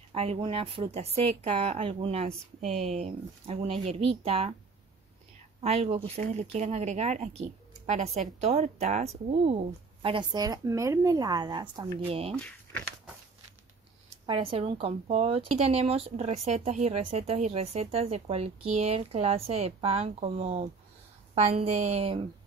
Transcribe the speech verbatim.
alguna fruta seca, algunas, eh, alguna hierbita, algo que ustedes le quieran agregar aquí. Para hacer tortas, uh, para hacer mermeladas también, para hacer un compot. Y tenemos recetas y recetas y recetas de cualquier clase de pan, como pan de